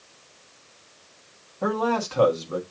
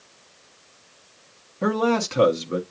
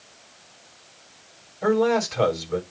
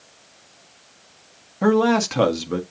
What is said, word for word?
Her last husband